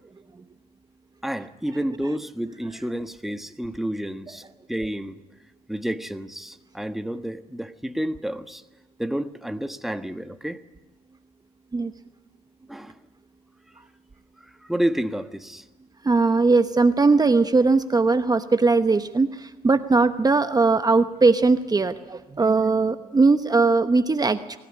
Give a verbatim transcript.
And even those with insurance face inclusions, claim, rejections, and you know the, the hidden terms they don't understand even, okay? Yes. What do you think of this? Uh, yes, sometimes the insurance cover hospitalization, but not the uh, outpatient care. Uh, means uh, which is actually